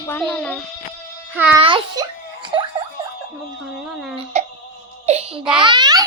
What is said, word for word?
Banana. Haas. Banana. Dad.